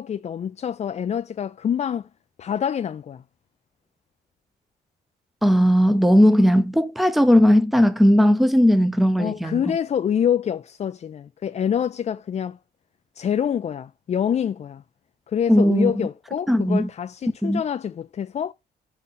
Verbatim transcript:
이 넘쳐서 에너지가 금방 바닥이 난 거야. 아, 너무 그냥 폭발적으로만 했다가 금방 소진되는 그런 걸 어, 얘기하는 거. 그래서 의욕이 없어지는 그 에너지가 그냥 제로인 거야. 영인 거야. 그래서 의욕이 오, 없고 그걸 다르네. 다시 음, 충전하지 못해서